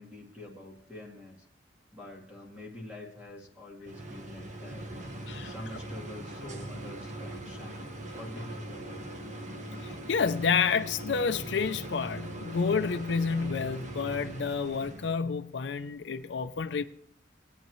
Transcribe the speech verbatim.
deeply about fairness, but uh, maybe life has always been like that. Some struggle so others can shine. What do you think? Yes, that's the strange part. Gold represents wealth, but the worker who find it often